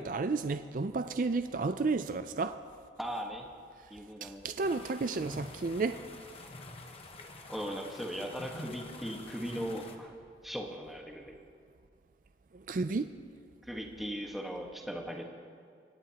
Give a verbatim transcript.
あれですね、ドンパチ系でいくとアウトレイジとかですか。ああね、北野武の作品ね。俺なんかそういえばやたら首って首のショートが流れてくるね。首？首っていうその北野武